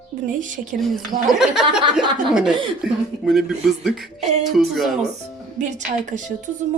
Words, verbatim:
Bu ne? Şekerimiz var. Bu ne? Bu ne? Bir bızdık ee, tuz tuzumuz. Galiba. Bir çay kaşığı tuzumuz.